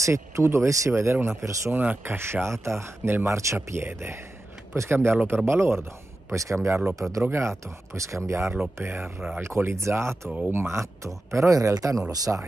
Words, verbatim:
Se tu dovessi vedere una persona accasciata nel marciapiede, puoi scambiarlo per balordo, puoi scambiarlo per drogato, puoi scambiarlo per alcolizzato o un matto, però in realtà non lo sai.